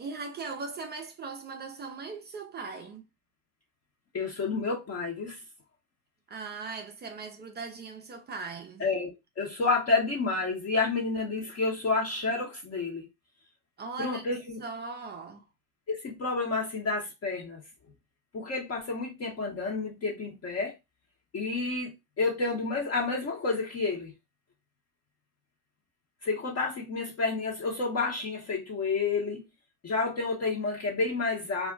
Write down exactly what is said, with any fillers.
E Raquel, você é mais próxima da sua mãe ou do seu pai? Eu sou do meu pai, viu? Ai, você é mais grudadinha no seu pai. Eu sou até demais. E as meninas dizem que eu sou a Xerox dele. Olha Pronto, esse, só. esse problema assim das pernas. Porque ele passa muito tempo andando, muito tempo em pé. E eu tenho do mes- a mesma coisa que ele. Sem contar assim que minhas perninhas, eu sou baixinha feito ele. Já eu tenho outra irmã que é bem mais alta.